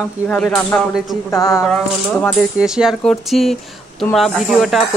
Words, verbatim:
কিভাবে রান্না করেছি তা তোমাদেরকে শেয়ার করছি। তোমরা ভিডিওটা